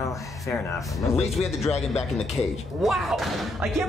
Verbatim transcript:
Oh, fair enough. At least we have the dragon back in the cage. Wow! I can't